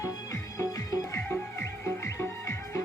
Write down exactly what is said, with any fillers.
(no speech)